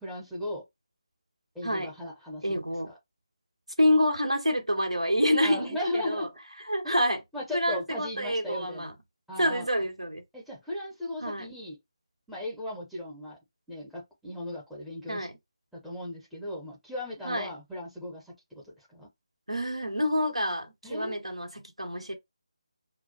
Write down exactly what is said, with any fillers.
フランス語、英語がはい。は話せ英るんです語。か？スペイン語を話せるとまでは言えないんですけど、はい。まあちょフっランとスか語じとりまし英た語よはみたいな。まあ、そうです、あそうです、そうです。え、じゃあフランス語を先はい。に、まあ英語はもちろん、まあね、学校日本の学校で勉強はしい。たと思うんですけど、まあ極めたのはい。はフランス語が先ってことですか？うん、の方が極めえたのは先かもしれ